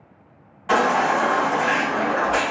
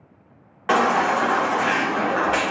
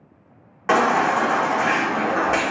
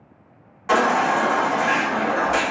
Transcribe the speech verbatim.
(no speech)